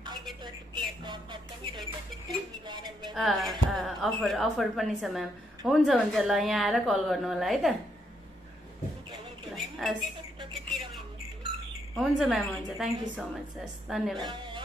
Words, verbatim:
Offer offer पनि छ ma'am. हुन्छ हुन्छ ल यहाँ आएर कल गर्नु होला है त। हुन्छ म्याम हुन्छ, थ्याङ्क यू सो मच। धन्यवाद।